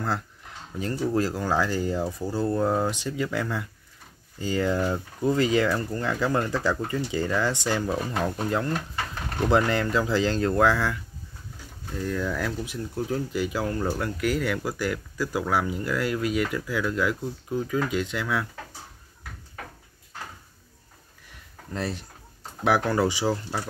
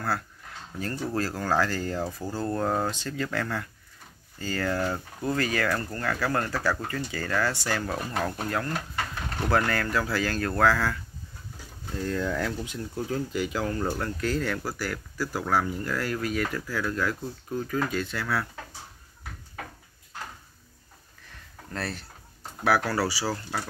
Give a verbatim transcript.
ha. Những khu vực còn lại thì phụ thu ship giúp em ha. Thì uh, cuối video em cũng cảm ơn tất cả cô chú anh chị đã xem và ủng hộ con giống của bên em trong thời gian vừa qua ha. Thì uh, em cũng xin cô chú anh chị cho một lượt đăng ký thì em có thể tiếp tục làm những cái video tiếp theo để gửi cô, cô chú anh chị xem ha. Này, ba con đầu xô, ba con